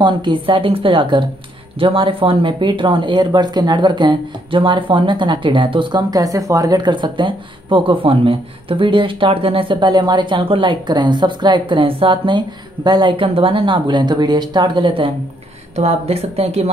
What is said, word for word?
Phone की settings पे जाकर जो हमारे फ़ोन में पीट्रॉन एयरबड्स के नेटवर्क हैं जो हमारे फ़ोन में कनेक्टेड हैं, तो उसको हम कैसे फॉरगेट कर सकते हैं पोको फ़ोन में। तो वीडियो स्टार्ट करने से पहले हमारे चैनल को लाइक करें, सब्सक्राइब करें, साथ में बेल आइकन दबाना ना भूलें। तो वीडियो स्टार्ट कर लेते हैं। तो आप देख सकते हैं कि